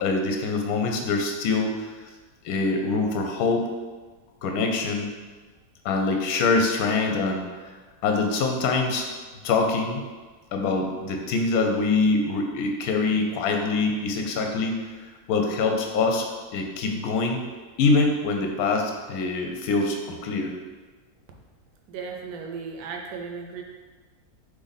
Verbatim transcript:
uh, these kind of moments, there's still uh, room for hope, connection, and like shared strength, and and that sometimes talking about the things that we re- carry quietly is exactly what helps us uh, keep going even when the path uh, feels unclear. Definitely, I couldn't agree